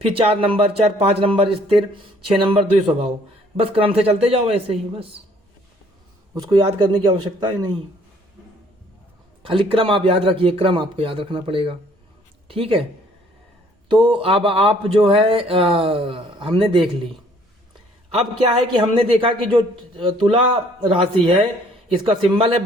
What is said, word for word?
फिर चार नंबर, चार पाँच नंबर स्थिर, छः नंबर द्वि स्वभाव। बस क्रम से चलते जाओ ऐसे ही, बस उसको याद करने की आवश्यकता ही नहीं, खाली क्रम आप याद रखिए, क्रम आपको याद रखना पड़ेगा, ठीक है। तो अब आप जो है आ, हमने देख ली। अब क्या है कि हमने देखा कि जो तुला राशि है इसका सिंबल है